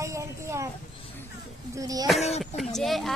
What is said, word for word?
J